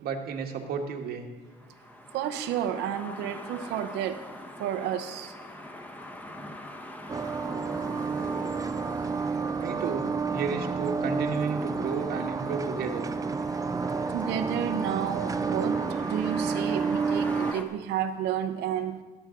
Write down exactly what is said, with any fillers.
but in a supportive way. For sure, I am grateful for that for us. Me too. Here is to continuing to grow and improve together. Together now, what do you say we take that we have learned and